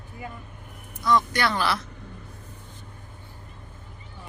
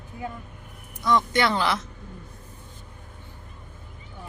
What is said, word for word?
เที่ยงออกเที่ยงเหรอ